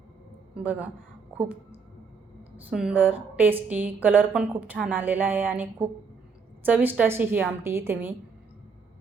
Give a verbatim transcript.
बघा खूप सुंदर टेस्टी, कलर पण खूप छान आलेला आहे आणि खूप चविष्ट अशी ही आमटी इथे मी